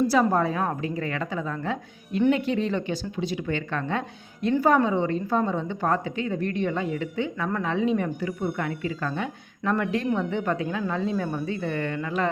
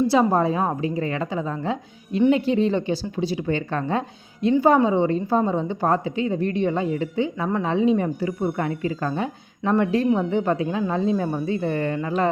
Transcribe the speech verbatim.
குஞ்சம்பாளையம் அப்படிங்கிற இடத்துல தாங்க இன்றைக்கி ரீலொகேஷன் பிடிச்சிட்டு போயிருக்காங்க. இன்ஃபார்மர் ஒரு இன்ஃபார்மர் வந்து பார்த்துட்டு இதை வீடியோலாம் எடுத்து நம்ம நளினி மேம் திருப்பூருக்கு அனுப்பியிருக்காங்க. நம்ம டீம் வந்து பார்த்திங்கன்னா நளினி மேம் வந்து இதை நல்லா